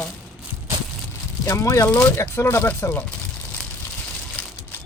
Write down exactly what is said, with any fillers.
M L XL double XL